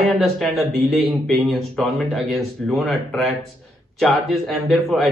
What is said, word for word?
I understand a delay in paying installment against loan attracts charges, and therefore I